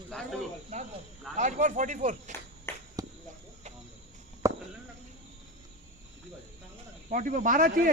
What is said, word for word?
Last ball forty four forty four बारह चाहिए।